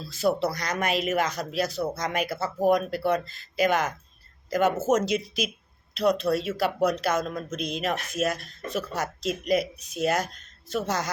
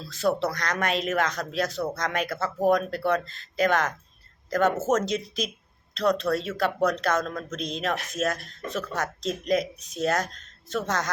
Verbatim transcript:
โศกต้องหาใหม่หรือว่าคันบ่อยากโศกหาใหม่ก็พักผ่อนไปก่อนแต่ว่าแต่ว่าบ่ควรยึดติดท้อถอยอยู่กับบ่อนเก่าน่ะมันบ่ดีเนาะเสียสุขภาพจิตและเสียสุขภาพ